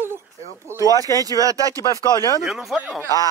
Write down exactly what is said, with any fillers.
Tu acha que a gente vai até aqui vai ficar olhando? Eu não vou não. Ah,